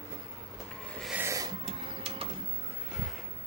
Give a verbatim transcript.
(no speech)